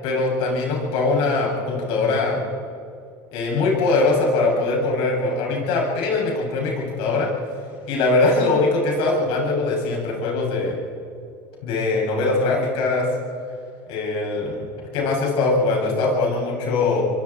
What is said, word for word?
pero también ocupaba una computadora eh, muy poderosa para poder correr. Ahorita apenas me compré mi computadora y la verdad lo único que he estado jugando es lo de siempre, juegos de, de novelas gráficas. Eh, ¿Qué más he estado jugando? He estado jugando mucho